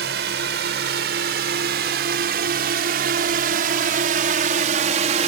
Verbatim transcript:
(no speech)